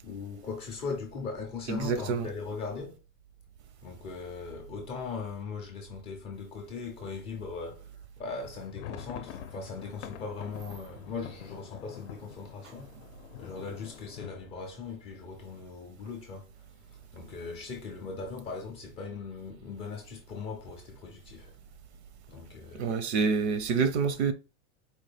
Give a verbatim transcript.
ou quoi que ce soit, du coup, bah, inconsciemment, tu as envie d'aller regarder. Donc, euh, autant, euh, moi, je laisse mon téléphone de côté et quand il vibre, euh, bah, ça me déconcentre. Enfin, ça me déconcentre pas vraiment. Euh, moi, je, je ressens pas cette déconcentration. Je regarde juste que c'est la vibration et puis je retourne au boulot, tu vois. Donc, euh, je sais que le mode avion, par exemple, c'est pas une, une bonne astuce pour moi pour rester productif. Donc, euh... ouais, c'est, c'est exactement ce que